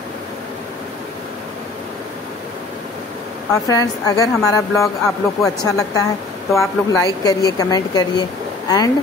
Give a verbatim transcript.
और फ्रेंड्स, अगर हमारा ब्लॉग आप लोग को अच्छा लगता है तो आप लोग लाइक करिए, कमेंट करिए एंड